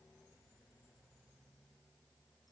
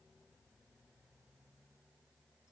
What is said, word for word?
(no speech)